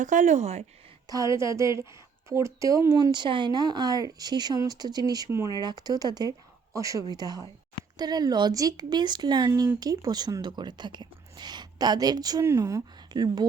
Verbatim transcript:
কালো হয় তাহলে তাদের পড়তেও মন চায় না, আর সেই সমস্ত জিনিস মনে রাখতেও তাদের অসুবিধা হয়। তারা লজিক বেসড লার্নিংকেই পছন্দ করে থাকে। তাদের জন্য